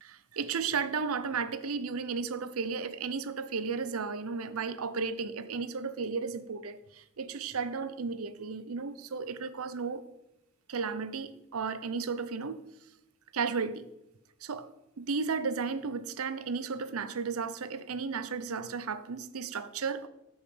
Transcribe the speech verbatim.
It should shut down automatically during any sort of failure. If any sort of failure is uh, you know while operating, if any sort of failure is reported, it should shut down immediately, you know so it will cause no calamity or any sort of you know casualty. So these are designed to withstand any sort of natural disaster. If any natural disaster happens, the structure